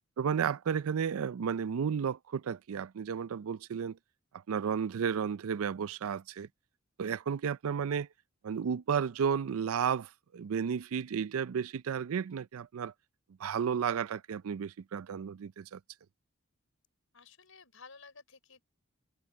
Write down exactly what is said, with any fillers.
তো মানে আপনার এখানে অ্যা মানে মূল লক্ষ্যটা কি? আপনি যেমনটা বলছিলেন আপনার রন্ধ্রে, রন্ধ্রে ব্যবসা আছে। তো এখন কি আপনার মানে, মানে উপার্জন, লাভ, বেনিফিট এইটা বেশি টার্গেট নাকি আপনার ভালো লাগাটাকে আপনি বেশি প্রাধান্য দিতে চাচ্ছেন? আসলে ভালো লাগা থেকে